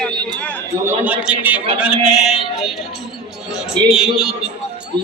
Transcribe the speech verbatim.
मंच के बगल में ये जो